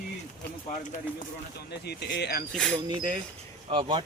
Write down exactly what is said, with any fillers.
ਤੁਹਾਨੂੰ ਪਾਰਕ ਦਾ ਰਿਵਿਊ ਕਰਾਉਣਾ ਚਾਹੁੰਦੇ ਸੀ ਤੇ ਇਹ ਐਮਸੀ ਕਲੋਨੀ ਦੇ ਵਾਟਰ